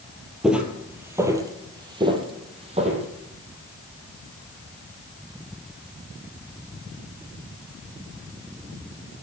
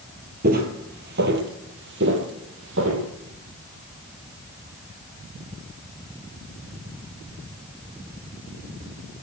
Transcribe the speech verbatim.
(no speech)